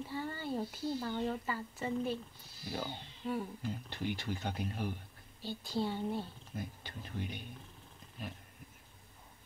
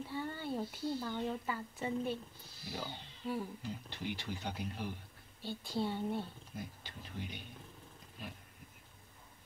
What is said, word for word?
他那有剃毛，有打针的。有。嗯。嗯，推推较紧好。会疼呢。嗯，推推咧。嗯。